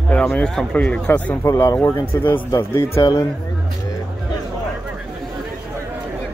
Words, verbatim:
Yeah, I mean, it's completely custom. Put a lot of work into this. Does detailing.